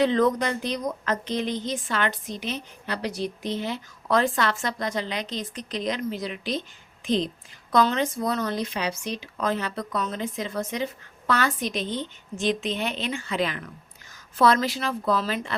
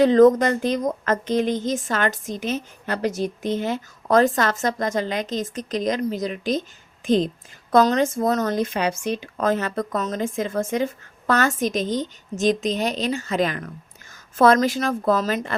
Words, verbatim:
जो लोकदल थी वो अकेली ही साठ सीटें यहाँ पे जीतती है और साफ साफ पता चल रहा है कि इसकी क्लियर मेजोरिटी थी। Congress von only five seat और यहाँ पे कांग्रेस सिर्फ और सिर्फ पाँच सीटें ही जीतती है इन हरियाणा। Formation of government,